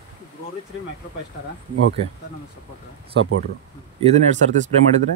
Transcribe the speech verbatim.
okay ಸಪೋರ್ಟ್ರು ಇದನ್ನ ಎರಡು ಸರ್ತಿ ಸ್ಪ್ರೇ ಮಾಡಿದ್ರೆ